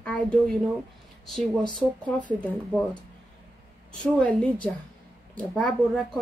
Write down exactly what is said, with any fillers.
idol, you know. She was so confident, but through Elijah, the Bible records